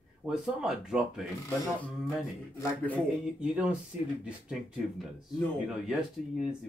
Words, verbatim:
Well, some are dropping, but not many. Like before. You, you don't see the distinctiveness. No. You know, yesteryears,